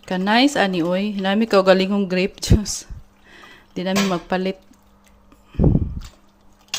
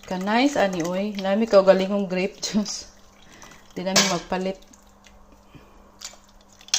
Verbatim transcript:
Ka-nice ani oy. Nami ka galingong grape juice. Di namin magpalit.